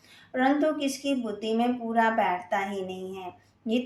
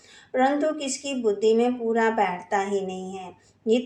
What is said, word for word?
परंतु किसकी बुद्धि में पूरा बैठता ही नहीं है। ये